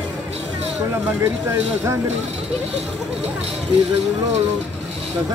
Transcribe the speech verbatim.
con la manguerita en la sangre y reguló los